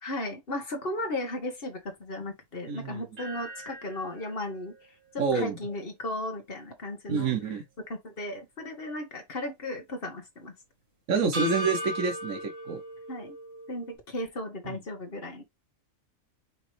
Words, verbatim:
はい。ま、そこまで激しい部活じゃなくて、なんか普うんうん。通の近くの山にちょっとハおう。イキング行こうみたいな感じうんうんうのん。部活で、それでなんか軽く登山はしてました。いや、でもそれ全然素敵ですね、結構。はい。全然軽装で大うん。丈夫ぐらい。